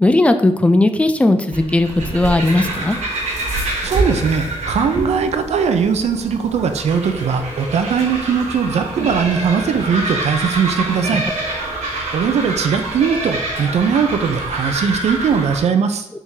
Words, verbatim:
無理なくコミュニケーションを続けるコツはありますか？そうですね。考え方や優先することが違うときは、お互いの気持ちをざっくばらんに話せる雰囲気を大切にしてください。それぞれ違っていると認め合うことで安心して意見を出し合います。